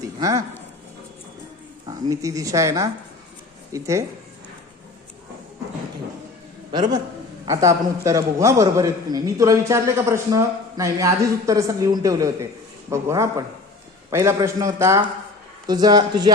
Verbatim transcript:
हा मी ती दिशा आहे ना इथे बरोबर. आता आपण उत्तर बघू हा. बरोबर आहेत तुम्ही. मी तुला विचारले का प्रश्न? नाही, मी आधीच उत्तर लिहून ठेवले होते. बघू हा. आपण पहिला प्रश्न होता तुझा तुझी